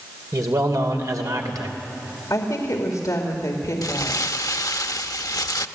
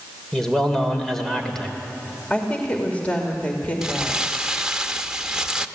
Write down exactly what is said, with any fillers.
He is well known as an architect. I think it was done with a pickaxe.